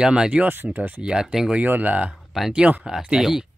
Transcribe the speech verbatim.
llama Dios, entonces ya tengo yo la panteón hasta ahí.